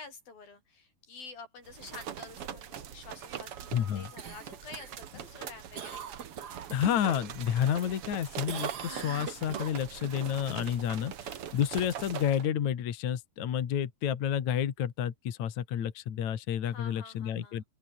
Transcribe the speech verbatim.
असतं बरं, की आपण जसं शांत श्वासोच्छवास झालं, अजून काही असतं का दुसरं व्यायाम वगैरे? हां, हां. ध्यानामध्ये काय असतं ना, एक तर श्वासाकडे लक्ष देणं आणि जाणं. दुसरे असतात गाईडेड मेडिटेशन्स म्हणजे ते आपल्याला गाईड करतात, की श्वासाकडे लक्ष द्या, हां, शरीराकडे हां, लक्ष हां, द्या, हां. इकडे